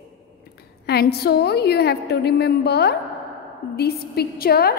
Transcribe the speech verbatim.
And so you have to remember this picture